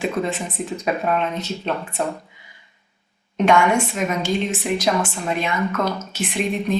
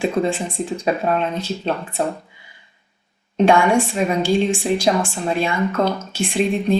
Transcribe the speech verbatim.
tako da sem si tudi pripravila nekaj vlogcev. Danes v evangeliju srečamo Samarijanko, ki sredi dneva